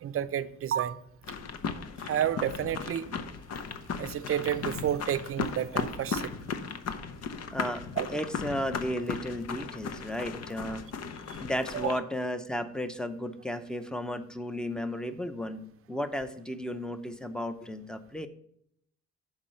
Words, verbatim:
intricate design. I have definitely hesitated before taking that uh, first sip. Uh, it's uh, the little details, right? Uh, that's what uh, separates a good cafe from a truly memorable one. What else did you notice about the place?